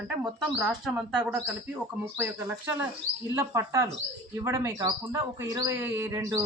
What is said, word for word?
అంటే మొత్తం రాష్ట్రం అంతా కూడా కలిపి ఒక ముప్పై ఒక్క లక్షల ఇళ్ల పట్టాలు ఇవ్వడమే కాకుండా ఒక ఇరవై రెండు